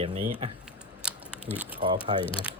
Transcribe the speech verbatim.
เกมนี้อ่ะขออภัยนะ